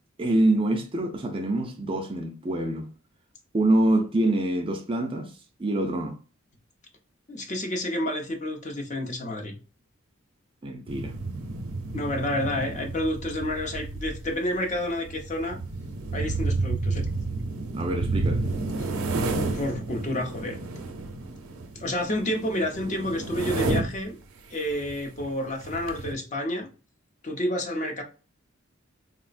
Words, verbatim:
El nuestro, o sea, tenemos dos en el pueblo. Uno tiene dos plantas y el otro no. Es que sí que sé que en Valencia hay productos diferentes a Madrid. Mentira. No, verdad, verdad, ¿eh? Hay productos del mercado, o sea, de, depende del Mercadona de qué zona, hay distintos productos, ¿eh? A ver, explícate. Por cultura, joder. O sea, hace un tiempo, mira, hace un tiempo que estuve yo de viaje eh, por la zona norte de España, tú te ibas al mercado